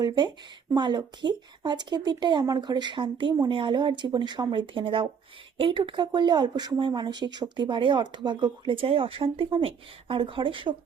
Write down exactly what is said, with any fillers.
বলবে, মা লক্ষ্মী আজকের দিনটাই আমার ঘরে শান্তি, মনে আলো আর জীবনে সমৃদ্ধি এনে দাও। এই টোটকা করলে অল্প সময় মানসিক শক্তি বাড়ে, অর্থভাগ্য খুলে যায়, অশান্তি কমে আর ঘরের শক্তি